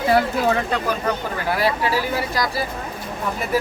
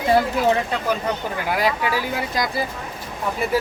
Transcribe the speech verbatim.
Charge দিয়ে অর্ডারটা confirm করবেন। আর একটা ডেলিভারি চার্জে আপনাদের